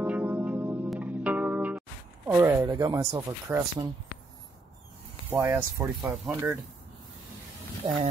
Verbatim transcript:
Alright, I got myself a Craftsman Y S forty-five hundred, and